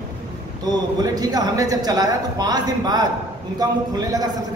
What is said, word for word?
तो बोले ठीक है। हमने जब चलाया तो पाँच दिन बाद उनका मुंह खुलने लगा। सबसे